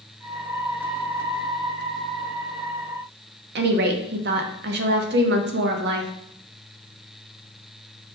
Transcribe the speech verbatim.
any rate, he thought, I shall have three months more of life.